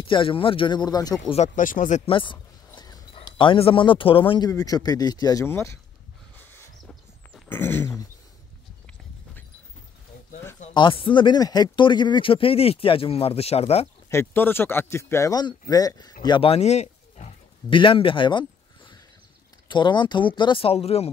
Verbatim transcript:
ihtiyacım var. Johnny buradan çok uzaklaşmaz etmez. Aynı zamanda Toraman gibi bir köpeğe de ihtiyacım var. Aslında benim Hector gibi bir köpeğe de ihtiyacım var dışarıda. Hector da çok aktif bir hayvan ve yabani bilen bir hayvan. Toraman tavuklara saldırıyor mu?